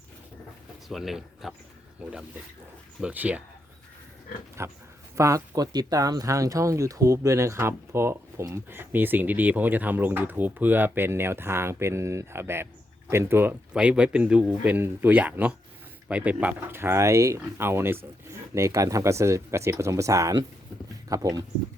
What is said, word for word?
ส่วนหนึ่งครับหมูดำเป็นเบิร์กเชียร์ครับฝากกดติดตามทางช่อง YouTube ด้วยนะครับเพราะผมมีสิ่งดีๆผมก็จะทำลง YouTube เพื่อเป็นแนวทางเป็นแบบเป็นตัวไว้ไว้เป็นดูเป็นตัวอย่างเนาะไว้ไปปรับใช้เอาในในการทำเกษตรเกษตรผสมผสานครับผม